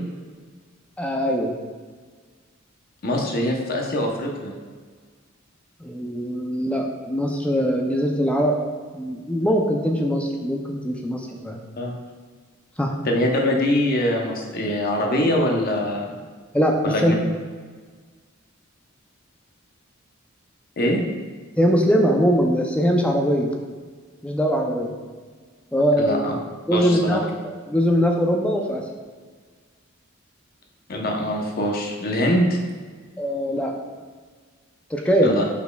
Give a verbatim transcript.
ايوه. مصر هي في آسيا وأفريقيا. م، لا، مصر جزيرة العرب. ممكن تمشي مصر، ممكن تمشي مصر فعلا. اه. صح. طب هي الدولة دي آه، مص... آه، عربية ولا لا، ولا السنة. أجنبية؟ إيه؟ هي مسلمة عموما بس هي مش عربية، مش دولة عربية. لا، هو ما جزء أعرفهاش منها الصراحة. جزء منها في أوروبا وفي آسيا. لا، ما أعرفهاش. الهند؟ آه لا، تركيا. لا.